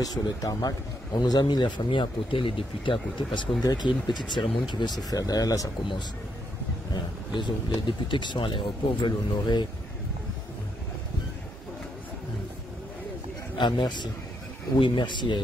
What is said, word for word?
Sur le tarmac, on nous a mis la famille à côté, les députés à côté, parce qu'on dirait qu'il y a une petite cérémonie qui veut se faire. D'ailleurs, là, ça commence. Les, les députés qui sont à l'aéroport veulent honorer. Ah, merci. Oui, merci.